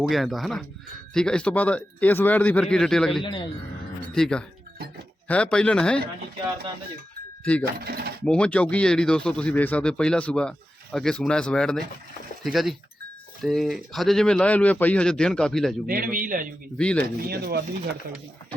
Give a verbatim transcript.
ਹੋ ਗਿਆ ਇਹਦਾ, ਹੈ ਨਾ। ਠੀਕ ਹੈ, ਇਸ ਤੋਂ ਬਾਅਦ ਇਸ ਵੈੜ ਦੀ ਫਿਰ ਕੀ ਡਿਟੇਲ ਅਗਲੀ? ਠੀਕ ਆ, ਹੈ ਪਹਿਲਣ ਹੈ, ਠੀਕ ਆ। ਮੂੰਹੋਂ ਚੌਗੀ ਹੈ ਜਿਹੜੀ ਦੋਸਤੋ ਤੁਸੀਂ ਵੇਖ ਸਕਦੇ ਹੋ, ਪਹਿਲਾ ਸੂਬਾ ਅੱਗੇ ਸੂਣਾ ਇਸ ਵੈੜ ਨੇ। ਠੀਕ ਆ ਜੀ, ਤੇ ਹਜੇ ਜਿਵੇਂ ਲਾਏ ਲੂਏ ਪਈ ਹਜੇ ਦਿਨ ਕਾਫੀ ਲੈ ਜੂਗੀ, ਵੀਹ ਲੈ ਜੂਗੀ, ਵੀਹ ਲੈ ਜੂਗੀ, ਤੋਂ ਵੱਧ ਵੀ ਖੜ ਸਕਦੀ।